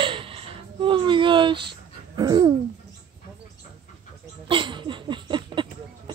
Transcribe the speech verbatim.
Oh my gosh.